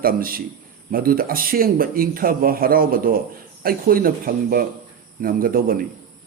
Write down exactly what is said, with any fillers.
tamsi maduda aseng ba ingtha ba harau ba do ai khoi na phangba ngam ga do bani